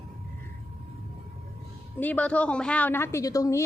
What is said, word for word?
นี่เบอร์โทรของแพลวนะคะติดอยู่ตรงนี้